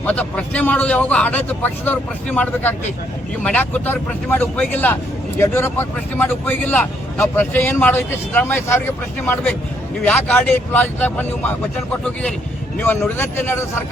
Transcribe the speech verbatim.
ಮತ್ತೆ ಪ್ರಶ್ನೆ ಮಾಡೋದು ಯಾವಾಗ ಆಡಳಿತ ಪಕ್ಷದವ್ರು ಪ್ರಶ್ನೆ ಮಾಡ್ಬೇಕಾಗ್ತೈತಿ. ಈಗ ಮನ್ಯಾಗ ಕೂತವ್ರಿಗೆ ಪ್ರಶ್ನೆ ಮಾಡಿ ಉಪಯೋಗ ಇಲ್ಲ, ಈಗ ಯಡಿಯೂರಪ್ಪ ಪ್ರಶ್ನೆ ಮಾಡಿ ಉಪಯೋಗ ಇಲ್ಲ. ನಾವು ಪ್ರಶ್ನೆ ಏನ್ ಮಾಡೋದೈತಿ ಸಿದ್ದರಾಮಯ್ಯ ಸಾರಿಗೆ ಪ್ರಶ್ನೆ ಮಾಡ್ಬೇಕು. ನೀವು ಯಾಕೆ ಆಡಳಿತ ಬಂದು ನೀವು ವಚನ ಕೊಟ್ಟು ಹೋಗಿದ್ದೀರಿ? ನೀವು ನುಡಿದಂತೆ ನಡೆದ ಸರ್ಕಾರ